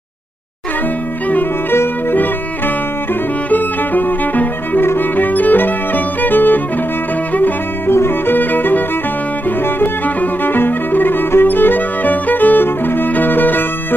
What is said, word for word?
(no speech)